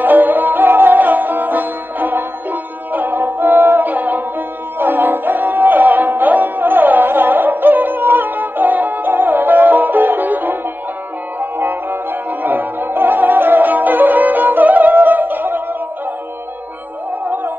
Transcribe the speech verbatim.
(no speech)